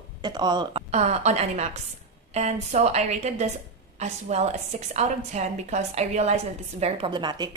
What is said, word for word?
it all uh, on Animax. And so I rated this as well as six out of ten because I realized that it's very problematic.